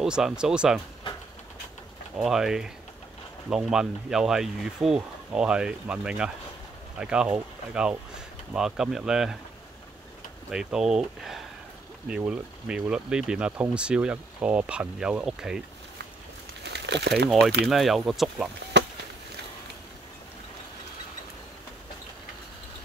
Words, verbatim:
早晨，早晨，我係農民，又係漁夫，我係文明啊！大家好，大家好。咁啊，今日咧嚟到苗苗栗呢邊啊，通宵一個朋友嘅屋企，屋企外邊咧有個竹林。